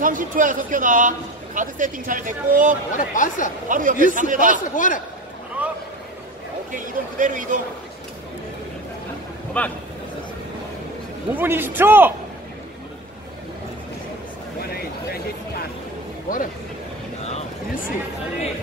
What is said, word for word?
삼십 초야 석현아. 가드 세팅 잘 됐고. Agora passa. 바로 옆에 Isso, 장애다. passa agora. 오케이, 이동 그대로 이동. 그만. 오 분 이십 초. Bora. Isso.